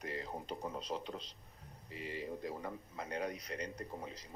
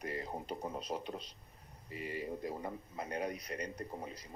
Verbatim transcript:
este, junto con nosotros, eh, de una manera diferente como lo hicimos